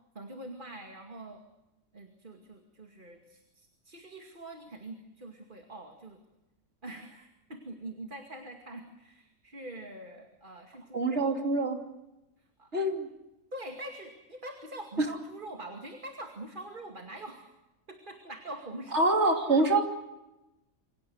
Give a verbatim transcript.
可能就会卖，然后嗯，就就就是其实一说你肯定就是会哦，就你你你再猜猜看，是呃是猪红烧猪肉。对，但是一般不叫红烧猪肉吧？我觉得应该叫红烧肉吧，哪有哪有红烧？哦，红烧